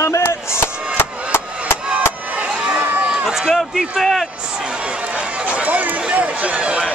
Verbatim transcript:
Helmets. Let's go defense.